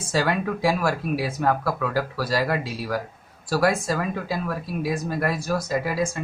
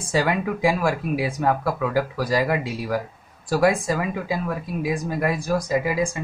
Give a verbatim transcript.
Seven to ten working days में आपका product हो जाएगा deliver. So guys seven to ten working days में गाइज जो सैटरडे